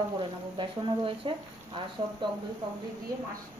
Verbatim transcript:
করে নেবো। বেসনও রয়েছে আর সব টক দই টক দই দিয়ে মাছ